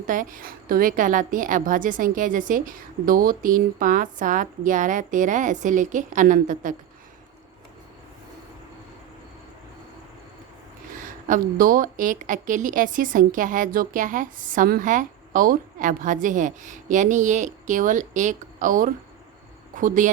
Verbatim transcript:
होता है तो वे कहलाती हैं अभाज्य संख्या, जैसे दो, तीन, पाँच, सात, ग्यारह, तेरह ऐसे लेके अनंत तक। अब दो एक अकेली ऐसी संख्या है जो क्या है, सम है और अभाज्य है, यानी ये केवल एक और खुद